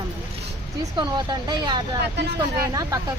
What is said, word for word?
తీసుకొని పోతుంటే తీసుకొని పోయినా పక్కకు